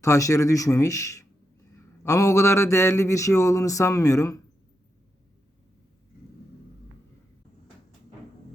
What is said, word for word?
taşları düşmemiş. Ama o kadar da değerli bir şey olduğunu sanmıyorum.